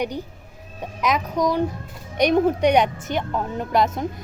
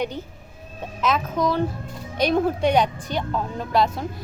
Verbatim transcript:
Ready. এখন এই মুহূর্তে যাচ্ছি অন্নপ্রাশন।